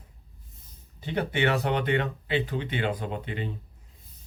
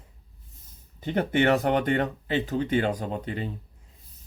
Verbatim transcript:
ਠੀਕ ਆ, ਤੇਰਾਂ ਸਵਾ ਤੇਰਾਂ, ਇੱਥੋਂ ਵੀ ਤੇਰਾਂ ਸਵਾ ਤੇਰਾਂ ਹੀ।